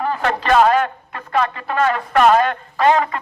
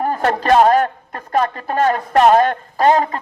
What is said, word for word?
की संख्या है, किसका कितना हिस्सा है, कौन